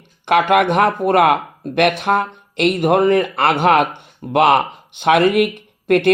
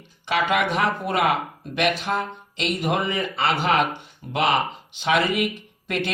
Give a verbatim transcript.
কাটা ঘা পোড়া ব্যথা এই ধরনের আঘাত বা শারীরিক পেটের